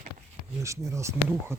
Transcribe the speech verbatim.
лишній раз не рухати.